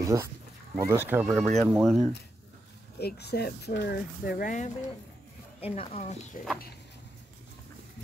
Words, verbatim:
Is this, will this cover every animal in here? Except for the rabbit and the ostrich.